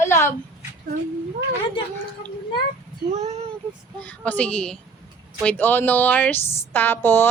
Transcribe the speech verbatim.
Alam. O sige. With honors, tapos